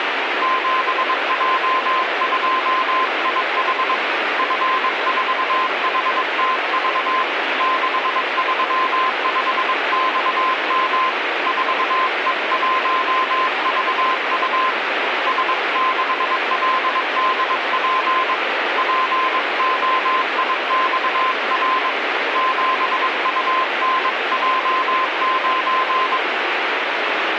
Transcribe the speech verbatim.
(no speech)